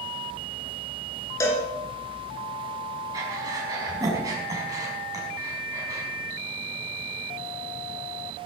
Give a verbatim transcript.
(no speech)